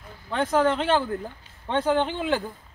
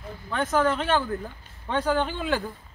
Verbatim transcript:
ವಯಸ್ಸಾದವರಿಗೆ ಆಗೋದಿಲ್ಲ, ವಯಸ್ಸಾದವರಿಗೆ ಒಳ್ಳೆಯದು.